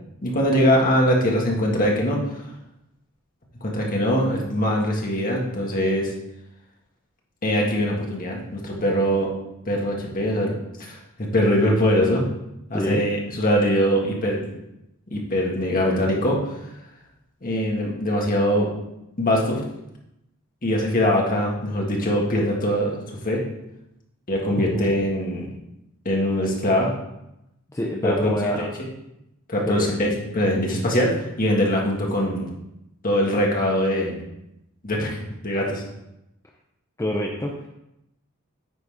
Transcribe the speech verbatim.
Y cuando llega a la Tierra se encuentra de que no, se encuentra que no, es mal recibida. Entonces, eh, aquí hay una oportunidad. Nuestro perro, perro H P, o sea, el perro hiperpoderoso, Sí. hace su ladrido hiper, hiper mega metálico, eh, dem- demasiado vasto y hace que la vaca, mejor dicho, pierda toda su fe y la convierte en, en una esclava Sí, para pero te voy producir a... leche, para producir Pero, leche, pues, leche espacial y venderla junto con todo el recado de, de, de gatos. correcto.